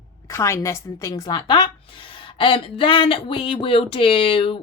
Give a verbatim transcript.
kindness and things like that. Um, then we will do